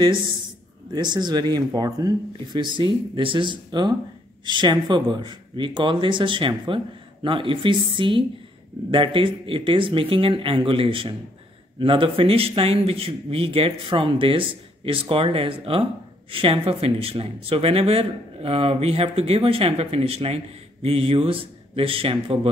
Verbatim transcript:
This, this is very important. If you see, this is a chamfer burr. We call this a chamfer. Now if we see that is, it is making an angulation. Now the finish line which we get from this is called as a chamfer finish line. So whenever uh, we have to give a chamfer finish line, we use this chamfer burr.